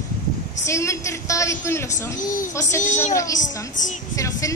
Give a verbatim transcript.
Sigmundur Davíð Gunnlaugsson, forsætisráðherra Íslands, fer á fund